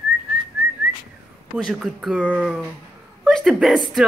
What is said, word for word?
Who's a good girl? Who's the best dog?